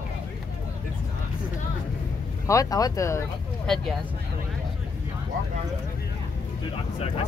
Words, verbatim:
I want, I want the head gas. Dude, I'm